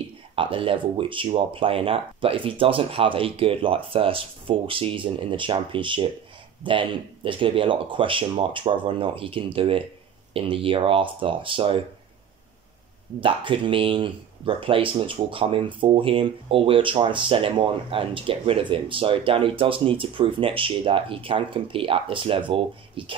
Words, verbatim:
at the level which you are playing at. But if he doesn't have a good like first full season in the Championship, then there's going to be a lot of question marks whether or not he can do it in the year after. So that could mean replacements will come in for him, or we'll try and sell him on and get rid of him. So Danny does need to prove next year that he can compete at this level. He can